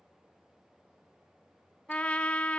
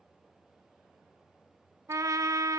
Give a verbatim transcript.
(no speech)